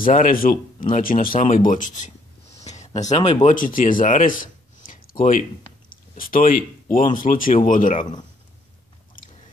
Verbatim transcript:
zarezu, znači na samoj bočici. Na samoj bočici je zarez koji stoji u ovom slučaju vodoravno.